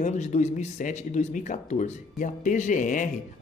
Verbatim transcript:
ano de dois mil e sete e dois mil e quatorze. E a P G R